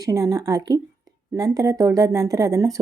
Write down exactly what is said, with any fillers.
ಅರಿಶಿಣನ ಹಾಕಿ ನಂತರ ತೊಳೆದಾದ ನಂತರ ಅದನ್ನು